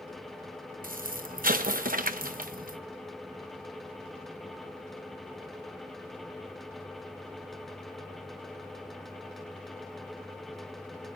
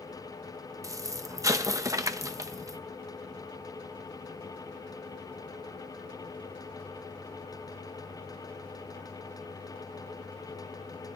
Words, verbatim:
(no speech)